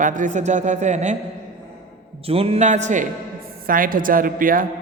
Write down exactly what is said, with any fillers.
પાંત્રીસ હજાર થશે અને જૂનના છે સાઠ હજાર રૂપિયા